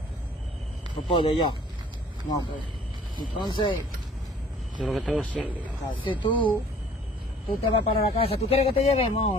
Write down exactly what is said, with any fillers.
Puede ya. No, pues. Entonces, yo lo que tengo es que tú, tú te vas para la casa. ¿Tú quieres que te llevemos?